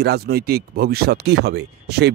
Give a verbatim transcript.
রাজনৈতিক ভবিষ্যৎ কী হবে সেই